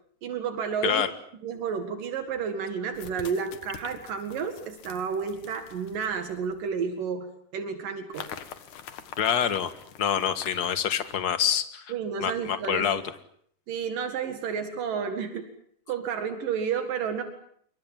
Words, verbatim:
Y mi papá lo claro. mejoró un poquito, pero imagínate, o sea, la caja de cambios estaba vuelta nada, según lo que le dijo el mecánico. Claro, no, no, sí, no, eso ya fue más, sí, no más, más por el auto. Sí, no, esas historias con, con carro incluido, pero no.